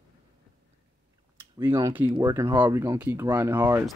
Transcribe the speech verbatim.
we gonna keep working hard. We gonna keep grinding hard.